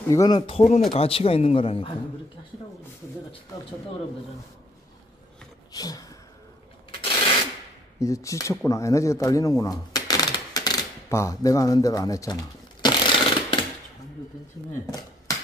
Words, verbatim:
이거는 토론의 가치가 있는 거라니까. 아니, 그렇게 하시라고. 내가 쳤다, 쳤다 그러면 되잖아. 이제 지쳤구나. 에너지가 딸리는구나. 봐, 내가 아는 대로 안 했잖아. 참, 괜찮네.